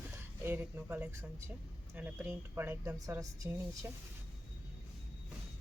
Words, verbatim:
એ રીતનું કલેક્શન છે અને પ્રિન્ટ પણ એકદમ સરસ ઝીણી છે.